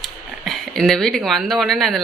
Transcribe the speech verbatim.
இந்த வீட்டுக்கு வந்த உடனே அந்த